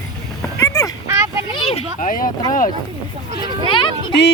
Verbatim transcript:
Aduh, apa nih? Ayo terus.